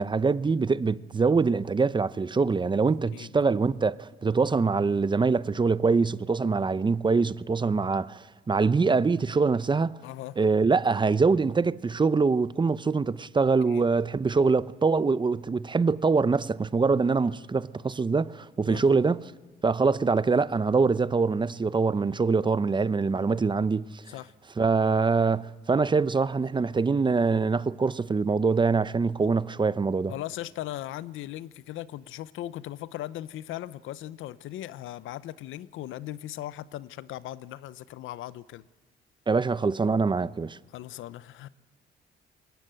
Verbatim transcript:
الحاجات دي بت- بتزود الانتاجيه في الع- في الشغل. يعني لو انت بتشتغل وانت بتتواصل مع زمايلك في الشغل كويس، وبتتواصل مع العيانين كويس، وبتتواصل مع مع البيئه، بيئه الشغل نفسها، اها. آه، لا هيزود انتاجك في الشغل، وتكون مبسوط وانت بتشتغل، اكيد. وتحب شغلك وتطور، و- وت- وتحب تطور نفسك، مش مجرد ان انا مبسوط كده في التخصص ده وفي اها. الشغل ده فخلاص كده على كده. لا، انا هدور ازاي اطور من نفسي، واطور من شغلي، واطور من العلم، من المعلومات اللي عندي. صح. ف... فانا شايف بصراحه ان احنا محتاجين ناخد كورس في الموضوع ده، يعني عشان يقوينا شويه في الموضوع ده. خلاص قشطة، انا عندي لينك كده كنت شفته وكنت بفكر اقدم فيه فعلا، فكويس ان انت قلت لي هبعت لك اللينك ونقدم فيه سوا، حتى نشجع بعض ان احنا نذاكر مع بعض وكده. يا باشا خلصانه، انا معاك يا باشا. خلاص انا